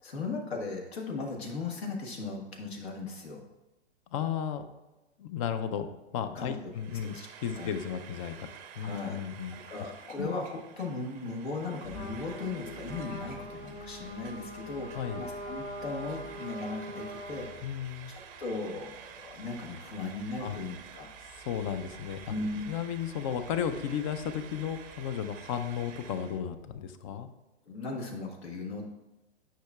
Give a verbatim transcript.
その中で、ちょっとまだ自分を責めてしまう気持ちがあるんですよ。ああ、なるほど。まあ、あいうんう感情的にん、傷つはい。けてしまったんじゃないかと。うんうんうはい。ん。なんか、これはほんと無無謀なのか、無謀というんですか、意味ないことなのか知らないですけど、はい。ま、そういった思いのまま立ててて、うーん。ちょっとなんかね、不安になるとあ、言いますか。そうなんですね。あ、ちうん。なみにその別れを切り出した時の彼女の反応とかはどうだったんですか？「なんでそんなこと言うの」